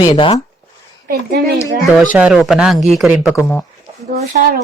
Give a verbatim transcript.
మీద దోషారోపణ అంగీకరింపకము.